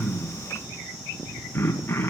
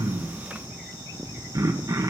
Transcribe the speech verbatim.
(no speech)